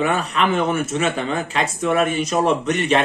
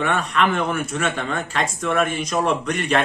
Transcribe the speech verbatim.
bilan hamma yo'g'ini jo'nataman. Kachistvalarga inshaalloh bir yil